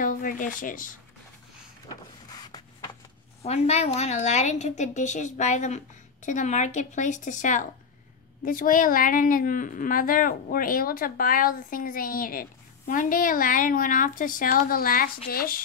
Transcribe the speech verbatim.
silver dishes. One by one, Aladdin took the dishes by the, to the marketplace to sell. This way, Aladdin and his mother were able to buy all the things they needed. One day, Aladdin went off to sell the last dish.